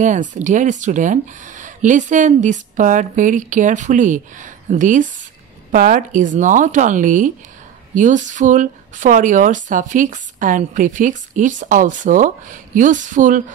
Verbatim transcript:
Dear student, listen this part very carefully. This part is not only useful for your suffix and prefix, it's also useful